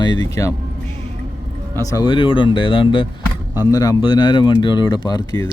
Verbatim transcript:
ആയിരിക്കാം. ആ സൗകര്യം ഇവിടെ ഉണ്ട്. ഏതാണ്ട് അന്നൊരു അമ്പതിനായിരം വണ്ടിയോളം ഇവിടെ പാർക്ക് ചെയ്തു.